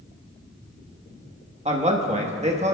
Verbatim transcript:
On one point, they thought